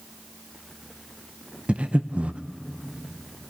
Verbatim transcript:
(no speech)